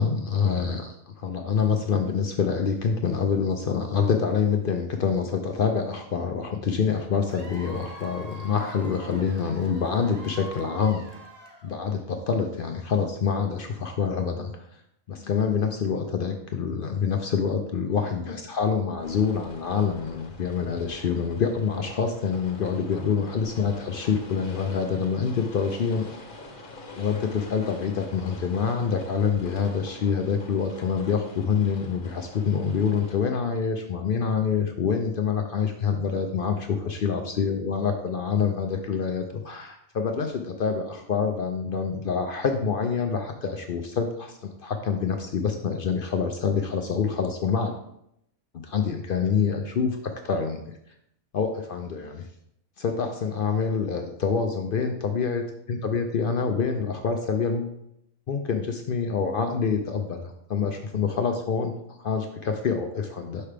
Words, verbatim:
آه، هلا أنا مثلا بالنسبة لإلي كنت من قبل مثلا عدت علي مدة من كتر ما صرت أتابع أخبار وتجيني أخبار سلبية وأخبار ما حلوة، خلينا نقول بعدت بشكل عام، بعدت بطلت يعني خلص ما عاد أشوف أخبار أبدا. بس كمان بنفس الوقت هداك ال... بنفس الوقت الواحد بحس حاله معزول عن العالم لما بيعمل هذا الشيء، ولما بيقعد مع أشخاص تانيين بيقعدوا بيقولوا له هل سمعت هالشيء الفلاني ولا هذا، لما أنت بتواجههم وأنت تسأل تبعيتك إنه أنت ما عندك علم بهذا الشيء، هداك الوقت كمان بياخدوا هن إنه بيحسبوك إنه بيقولوا أنت وين عايش ومع مين عايش وين أنت مالك عايش بهالبلد، ما عم تشوف هالشيء اللي عم بصير ومالك بالعالم هذا كلياته. فبلشت أتابع أخبار لن- لن- لحد معين لحتى أشوف، صرت أحسن أتحكم بنفسي بس ما إجاني خبر سلبي خلص أقول خلص وما عاد عندي إمكانية أشوف أكتر من أوقف عنده يعني. صرت أحسن أعمل آه، توازن بين طبيعة بين طبيعتي أنا وبين الأخبار السلبية ممكن جسمي أو عقلي يتقبّلها، لمّا أشوف إنه خلص هون عاج بكفّي أوقّف عندها.